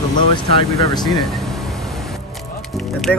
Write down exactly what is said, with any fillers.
The lowest tide we've ever seen it. The big